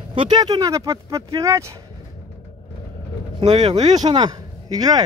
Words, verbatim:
Вот эту надо под, подпирать. Наверное. Видишь, она играет.